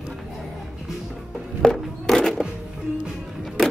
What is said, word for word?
(no speech)